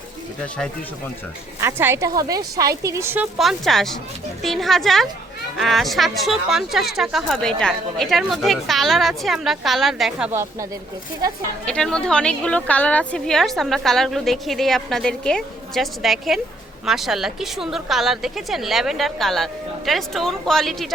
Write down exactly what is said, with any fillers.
এটা সাঁইত্রিশশো পঞ্চাশ। আচ্ছা, এটা হবে সাঁইত্রিশশো পঞ্চাশ, তিন হাজার সাতশো পঞ্চাশ টাকা হবে এটা। এটার মধ্যে কালার আছে, আমরা কালার দেখাবো আপনাদেরকে, ঠিক আছে? এটার মধ্যে অনেকগুলো কালার আছে ভিউয়ার্স, আমরা কালারগুলো দেখিয়ে দিই আপনাদেরকে। জাস্ট দেখেন, মাশাআল্লাহ কি সুন্দর কালার, দেখেছেন? Lavender colour. এটার স্টোন কোয়ালিটি